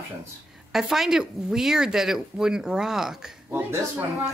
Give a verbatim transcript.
options. I find it weird that it wouldn't rock. Well, this one